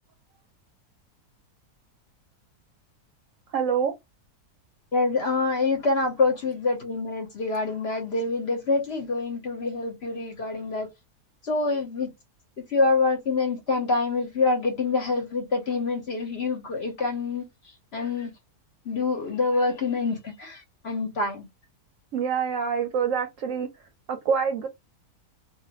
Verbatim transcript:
Hello. Yes, uh, you can approach with the teammates regarding that. They will definitely going to be help you regarding that. So if it's, if you are working the instant time, if you are getting the help with the teammates, if you c- you can and do the work in the instant and time. Yeah, yeah, it was actually a quite good